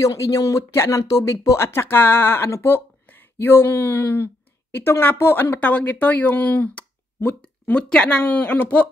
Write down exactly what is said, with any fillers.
yung inyong mutya ng tubig po at saka ano po, yung ito nga po, ano matawag dito, yung mut, mutya ng ano po,